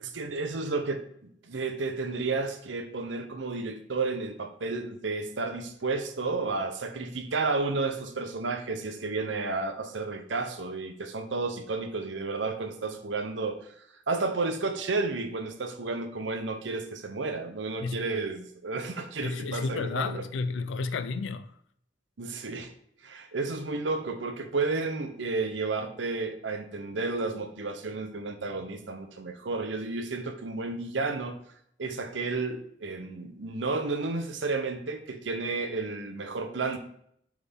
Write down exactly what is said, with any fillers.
Es que eso es lo que te, te tendrías que poner como director en el papel de estar dispuesto a sacrificar a uno de estos personajes si es que viene a, a ser del caso, y que son todos icónicos, y de verdad cuando estás jugando, hasta por Scott Shelby, cuando estás jugando como él, no quieres que se muera, no, no es, quieres, no quieres es, que pase. Es verdad, es que le, le coges cariño. Sí. Eso es muy loco, porque pueden eh, llevarte a entender las motivaciones de un antagonista mucho mejor. Yo, yo siento que un buen villano es aquel, eh, no, no, no necesariamente que tiene el mejor plan,